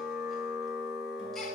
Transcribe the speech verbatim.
(no speech)